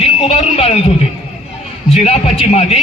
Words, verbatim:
उभारून बाळगत होते. जिराफाची मादी